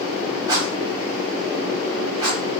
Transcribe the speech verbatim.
(no speech)